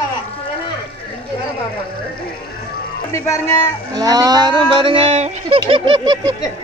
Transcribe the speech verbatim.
பாருங்க எல்லாரும் பாருங்க